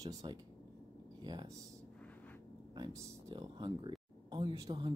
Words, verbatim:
Just like, yes, I'm still hungry. Oh, you're still hungry?